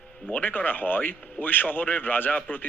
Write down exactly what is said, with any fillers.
মনে করা হয় ওই শহরের রাজা প্রতি